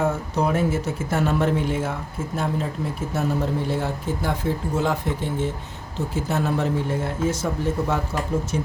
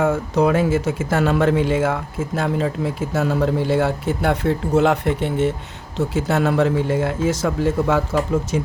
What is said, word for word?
दौड़ेंगे तो कितना नंबर मिलेगा, कितना मिनट में कितना नंबर मिलेगा, कितना फीट गोला फेंकेंगे तो कितना नंबर मिलेगा, ये सब लेकर बात को आप लोग चिंता